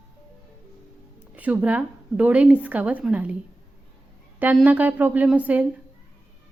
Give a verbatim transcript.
शुभ्रा डोळे मिचकावत म्हणाली, त्यांना काय प्रॉब्लेम असेल?